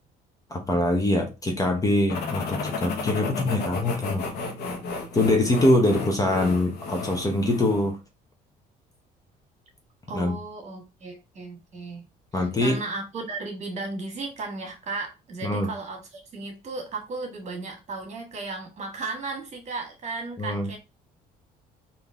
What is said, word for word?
apalagi ya C K B atau C K B, C K B itu punya kamu atau enggak? Itu dari situ dari perusahaan outsourcing gitu. Nah, Oh, oke, oke, oke. Karena nanti aku dari bidang gizi kan ya, Kak. Jadi hmm, kalau outsourcing itu aku lebih banyak taunya ke yang makanan sih, Kak. Kan, Kak. hmm,